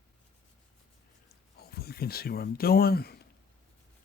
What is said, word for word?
Hopefully you can see what I'm doing.